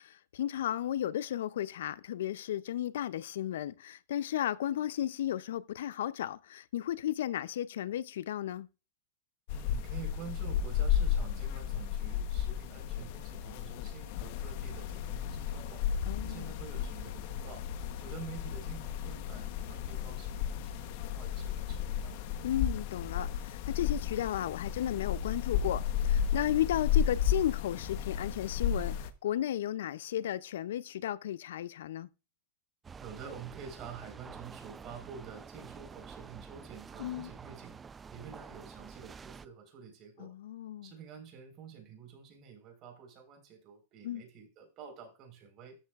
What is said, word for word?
平常我有的时候会查，特别是争议大的新闻，但是啊，官方信息有时候不太好找。你会推荐哪些权威渠道呢？你可以关注国家市场监管总局、食品安全风险防控中心和各地的健康信息官网，现在都有权威的通报。有的媒体的健康论坛和地方性风险信号也是很实用的。嗯，懂了。那这些渠道啊，我还真的没有关注过。那遇到这个进口食品安全新闻，国内有哪些的权威渠道可以查一查呢？有的我们可以查海关总署发布的进出口食品抽检及风险预警，里面呢有详细的数字和处理结果。哦，食品安全风险评估中心呢也会发布相关解读，比媒嗯。体的报道更权威。